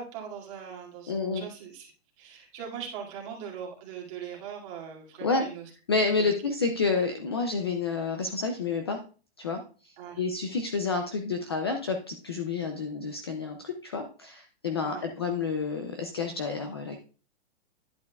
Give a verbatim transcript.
On part dans un dans Mmh une tu vois, mh. c'est c'est tu vois, moi, je parle vraiment de l'or de de l'erreur, heu, vraiment Ouais, innocente, mais mais le innocente. truc, c'est que moi, j'avais une, heu, responsable qui m'aimait pas, tu vois? Ah. Il suffit que je faisais un truc de travers, tu vois? Peut-être que j'oubliais, hein, de de scanner un truc, tu vois? Et ben, Ouais. elle pourrait me le elle se cache derrière, heu, la